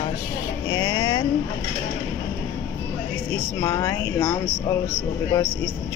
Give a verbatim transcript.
And this is my lunch also because it's